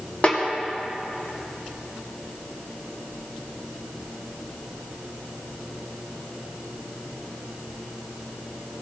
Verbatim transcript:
(no speech)